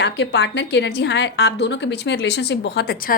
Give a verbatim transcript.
आपके पार्टनर की एनर्जी, हाँ आप दोनों के बीच में रिलेशनशिप बहुत अच्छा